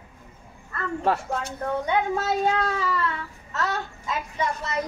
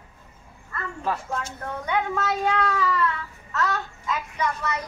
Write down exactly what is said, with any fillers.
আমি কন্ডলের মায়া আহ একটা পাই